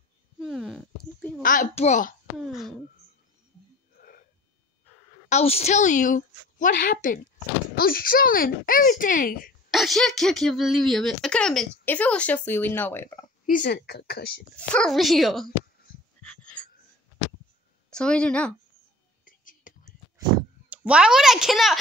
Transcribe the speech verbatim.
Hmm. I, bruh. Hmm. I was telling you what happened. I was trolling everything. I can't, I can't believe you. It could have been. If it was Shifu, we no way, bro. He's in concussion. For real. So what do we do now? Why would I kidnap?